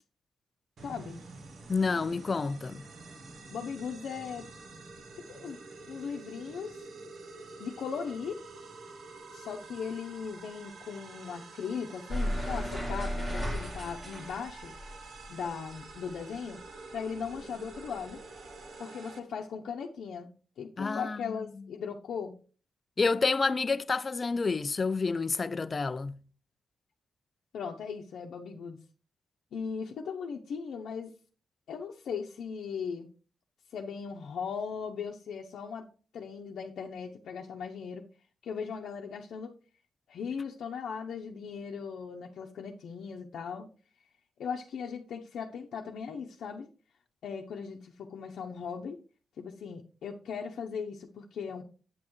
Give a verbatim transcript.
Sabe? Não, me conta. Bobbie Goods é tipo uns, uns livrinhos de colorir, só que ele vem com um acrílico, assim, plasticado, que tá embaixo da, do desenho, pra ele não manchar do outro lado. Porque você faz com canetinha, tipo Ah, aquelas hidrocor. eu tenho uma amiga que tá fazendo isso, eu vi no Instagram dela. Pronto, é isso, é Bobbie Goods. E fica tão bonitinho, mas eu não sei se, se é bem um hobby ou se é só uma trend da internet para gastar mais dinheiro. Porque eu vejo uma galera gastando rios, toneladas de dinheiro naquelas canetinhas e tal. Eu acho que a gente tem que se atentar também a isso, sabe? É, quando a gente for começar um hobby, tipo assim, eu quero fazer isso porque é um